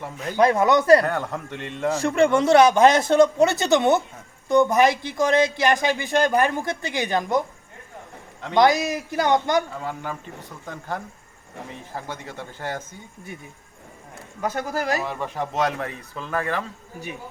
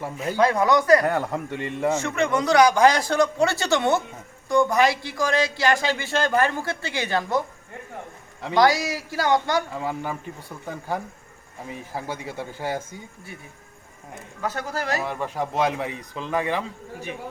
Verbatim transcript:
ভাই ভাই ভালো আছেন? হ্যাঁ আলহামদুলিল্লাহ। সুপ্রিয় বন্ধুরা, ভাই আসলে পরিচিত মুখ, তো ভাই কি করে কি আশায় বিষয়ে ভাইয়ের মুখের থেকেই জানবো। ভাই কি নাম আপনার? আমার নাম টিপু সুলতান খান, আমি সাংবাদিকতা পেশায় আছি। জি জি। বাসা কোথায় ভাই? আমার বাসা বোয়ালমারি, সোলনা গ্রাম। জি।